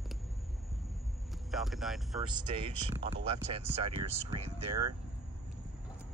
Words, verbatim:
Falcon nine first stage on the left-hand side of your screen there.